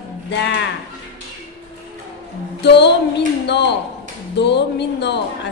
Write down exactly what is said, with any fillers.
Da. Dominó. Dominó.